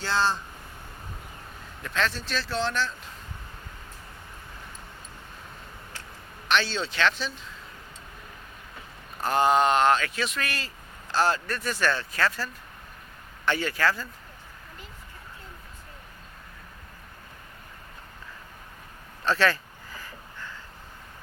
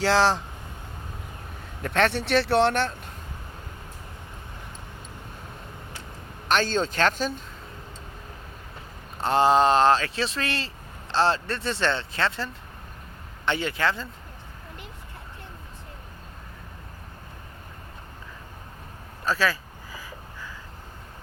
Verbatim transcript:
Yeah. The passengers go on that? Are you a captain? Uh, excuse me, uh, this is a captain? Are you a captain? Okay.